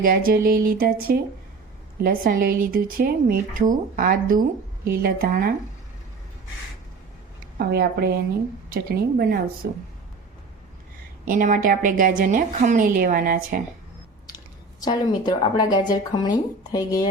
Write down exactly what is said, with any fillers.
ગાજર લઈ લીધા છે, લસણ લઈ લીધું છે, મીઠું, આદું, લીલા ધાણા. હવે આપણે એની ચટણી બનાવશું. એના માટે આપણે ગાજરને ખમણી લેવાના છે. ચાલો મિત્રો, આપણા ગાજર ખમણી થઈ ગયા.